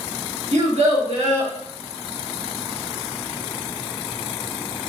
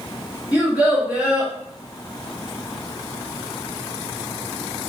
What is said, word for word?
You go, girl.